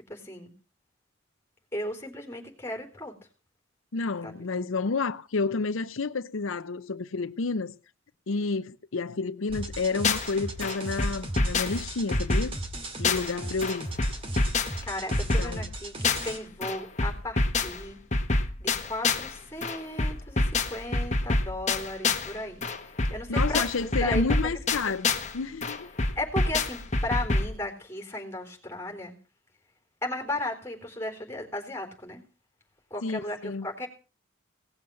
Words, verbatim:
Tipo assim, eu simplesmente quero e pronto, Não, sabe? mas vamos lá, porque eu também já tinha pesquisado sobre Filipinas e, e a Filipinas era uma coisa que estava na, na minha listinha, sabia? De lugar para eu ir. Cara, eu tô vendo Então, aqui que tem voo a partir de quatrocentos e cinquenta dólares por aí. Eu não sei nossa, eu pra achei que ti, seria daí muito quanto é mais que. caro. É porque, assim, pra mim, daqui, saindo da Austrália, é mais barato ir pro Sudeste Asiático, né? Qualquer Sim, lugar que eu, sim. qualquer